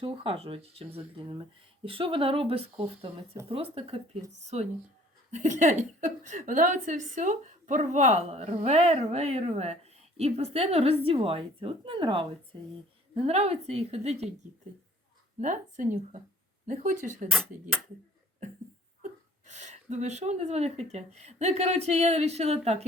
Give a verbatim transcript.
ухажувати, ніж за длинними. І що вона робить з кофтами? Це просто капець. Соня. Вона оце все порвала. Рве, рве і рве. І постійно роздівається. От не нравиться їй. Не нравиться їй ходити одіти. Да, Сонюха? Не хочеш ходити одіти? Думаю, що вони з мене хочуть? Ну і, коротше, я вирішила так.